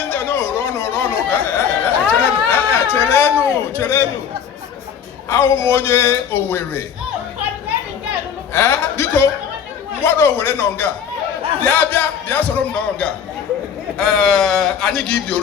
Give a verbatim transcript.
No, no, no, no, no. Cherenu, cherenu. How monye Owerri? Eh? Diko, what Owerri nonga? Dia bia, dia sorom nonga. Uh, I need give you